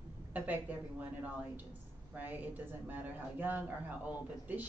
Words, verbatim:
affect everyone at all ages, right? It doesn't matter how young or how old, but this